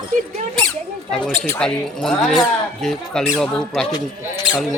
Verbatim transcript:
অবশ্যই কালী মন্দিরে যে কালীবা বহু প্রাচীন কালী